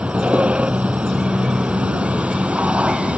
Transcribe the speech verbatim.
(no speech)